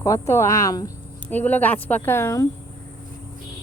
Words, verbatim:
কত আম, এগুলো গাছ পাকা আম।